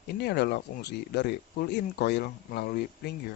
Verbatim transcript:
Ini adalah fungsi dari pull-in coil melalui flange.